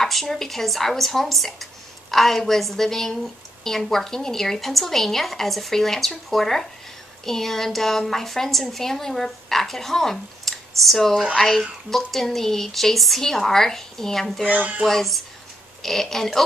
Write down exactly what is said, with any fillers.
optioner because I was homesick. I was living and working in Erie, Pennsylvania as a freelance reporter, and um, my friends and family were back at home. So I looked in the J C R, and there was a, an